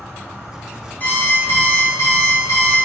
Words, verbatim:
(no speech)